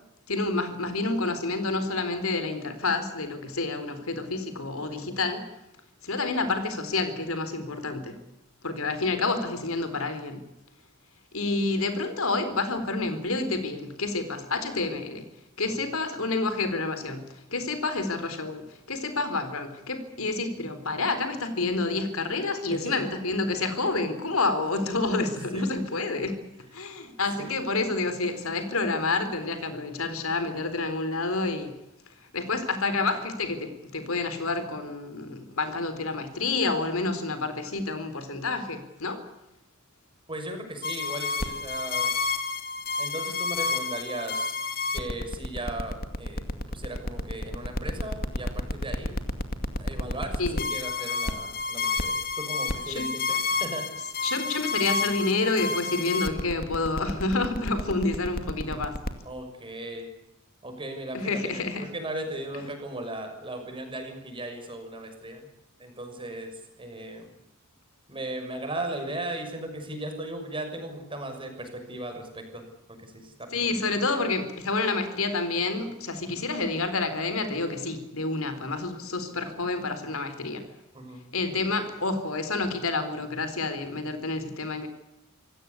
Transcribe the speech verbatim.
tiene un, más, más bien un conocimiento no solamente de la interfaz, de lo que sea, un objeto físico o digital, sino también la parte social, que es lo más importante. Porque al fin y al cabo estás diseñando para alguien. Y de pronto hoy vas a buscar un empleo y te piden que sepas H T M L, que sepas un lenguaje de programación, que sepas desarrollo web, que sepas background, que... y decís, pero pará, acá me estás pidiendo diez carreras y encima me estás pidiendo que sea joven, ¿cómo hago todo eso? No se puede. Así que por eso digo, si sabés programar, tendrías que aprovechar ya, meterte en algún lado y después hasta capaz, viste, que te, te pueden ayudar con bancándote la maestría o al menos una partecita, un porcentaje, ¿no? Pues yo creo que sí, igual sí. Uh, entonces tú me recomendarías que sí ya eh, pues era como que en una empresa y a partir de ahí evaluar sí. si quiero hacer una, una maestría. ¿Tú cómo que sí yo, yo, yo empezaría a hacer dinero y después ir viendo en qué puedo profundizar un poquito más. Ok, ok, mira, porque no había tenido nunca como la, la opinión de alguien que ya hizo una maestría. Entonces, eh, me, me agrada la idea y siento que sí, ya estoy, ya tengo un poquito más de perspectiva al respecto. Porque sí, está sí, sobre todo porque está buena la maestría también. O sea, si quisieras dedicarte a la academia, te digo que sí, de una. Además, sos súper joven para hacer una maestría. Uh-huh. El tema, ojo, eso no quita la burocracia de meterte en el sistema